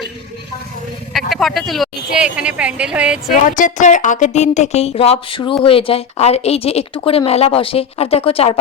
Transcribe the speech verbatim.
একটা ফটো তুলবো। এখানে প্যান্ডেল হয়েছে। রথযাত্রার আগের দিন থেকেই রব শুরু হয়ে যায়, আর এই যে একটু করে মেলা বসে, আর দেখো চারপাশে